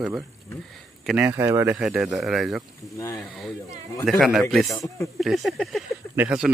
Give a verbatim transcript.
এবাৰ কেনে খাই এবাৰ দেখাই দে ৰাইজক নাই হৈ যাব দেখা নাই প্লিজ প্লিজ দেখাচোন